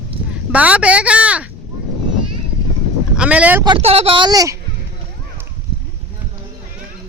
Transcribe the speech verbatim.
ಬಾ ಬೇಗ, ಆಮೇಲೆ ಹೇಳ್ಕೊಡ್ತಾಳ ಬಾ ಅಲ್ಲಿ.